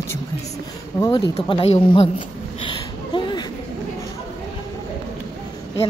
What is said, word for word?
Oh, dito pala yung mag... Ah. Yan.